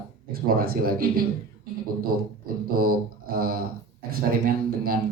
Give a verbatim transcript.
eksplorasi lagi gitu, untuk untuk uh, eksperimen dengan